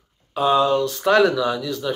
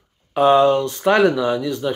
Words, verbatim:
А Сталина они, значит,